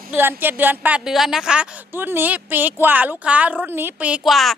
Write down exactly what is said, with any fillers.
เดือนเจ็ดเดือนแปดเดือนนะคะรุ่นนี้ปีกว่าลูกค้ารุ่นนี้ปีกว่า